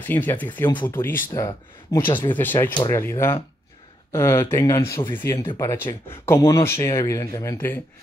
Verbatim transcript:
ciencia ficción futurista muchas veces se ha hecho realidad, eh, tengan suficiente para checar, como no sea evidentemente